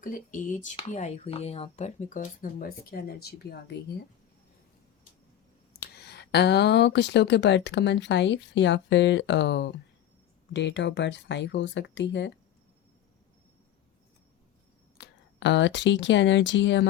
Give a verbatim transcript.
As भी आई हुई है यहाँ पर, बिकॉज नंबर्स की एनर्जी भी आ गई है। uh, कुछ लोगों के बर्थ का मंथ फाइव या फिर डेट ऑफ बर्थ फाइव हो सकती है। थ्री uh, की एनर्जी है